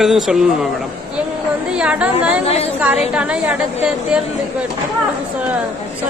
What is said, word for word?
எதுவும் சொல்லணுமா மேடம்? எங்களுக்கு வந்து இடம் தான் எங்களுக்கு கரெக்டான இடத்தை தேர்ந்து கொடுக்க